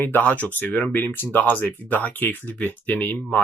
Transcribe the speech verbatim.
daha çok seviyorum. Benim için daha zevkli, daha keyifli bir deneyim.